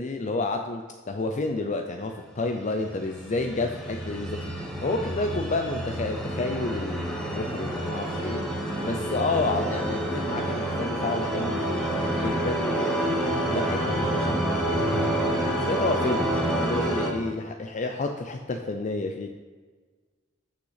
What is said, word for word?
دي اللي هو قعدت قلت ده هو فين دلوقتي؟ يعني هو في التايم لاين، طب ازاي جت في الحته دي بالظبط؟ هو ممكن ده يكون بقى من تخيل تخيل بس اه يعني حاجه فعلا جدا. هو فين؟ يحط الحته الفنيه فيه.